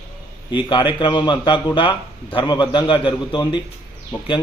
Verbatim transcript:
ఈ కార్యక్రమం అంతా కూడా ధర్మబద్ధంగా జరుగుతోంది. ముఖ్యంగా